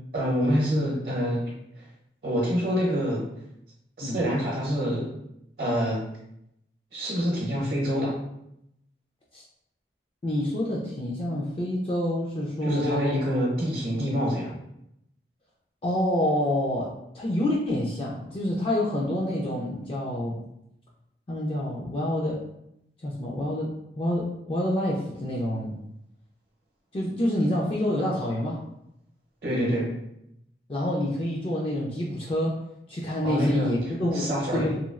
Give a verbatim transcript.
呃，我们还是呃，我听说那个斯里兰卡它是呃，是不是挺像非洲的？你说的挺像非洲，是就是它的一说？个地形地貌这样。哦，它有点像，就是它有很多那种叫，他们叫 wild，叫什么 wild wild wildlife 的那种，就是就是你知道非洲有大草原吗？对对对，然后你可以坐那种吉普车去看那哦，那个 些野生动物，对对 safari。